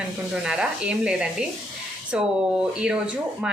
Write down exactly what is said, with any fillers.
అనుకుంటున్నారా? ఏం లేదండి. సో ఈరోజు మా